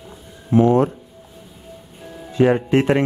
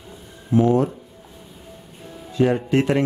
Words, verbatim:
more. Here teeth are